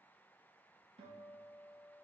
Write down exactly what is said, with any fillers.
(no speech)